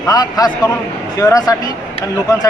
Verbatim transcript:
हा खास करून शहरासाठी आणि लोकांसाठी